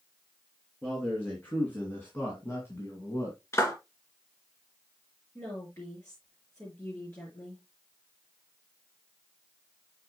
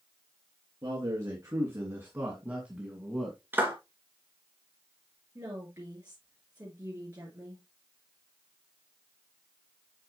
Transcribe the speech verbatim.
Well, there is a truth in this thought not to be overlooked. No, Beast, said Beauty gently.